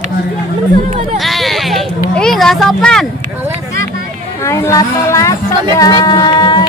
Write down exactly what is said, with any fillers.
Ih, nggak sopan. Main lato-lato guys.